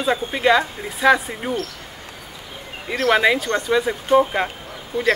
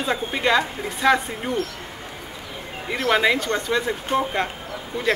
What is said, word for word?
za kupiga risasi juu ili wananchi wasiweze kutoka kuja